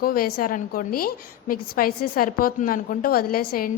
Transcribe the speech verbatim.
ఎక్కువ వేసారనుకోండి మీకు స్పైసీ సరిపోతుంది అనుకుంటూ వదిలేసేయండి.